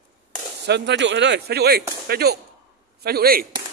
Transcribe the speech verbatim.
Sân xoay trụ thôi, xoay trụ đi, xoay trụ, xoay trụ đi.